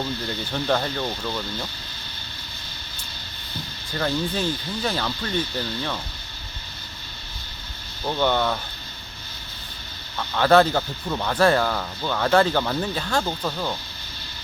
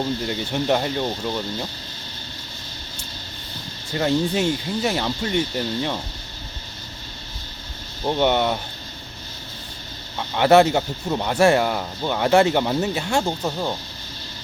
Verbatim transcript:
여러분들에게 전달하려고 그러거든요. 제가 인생이 굉장히 안 풀릴 때는요, 뭐가 아, 아다리가 백 퍼센트 맞아야, 뭐 아다리가 맞는 게 하나도 없어서